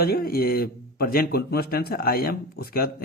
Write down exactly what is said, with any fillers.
ये present continuous tense है, I am, उसके बाद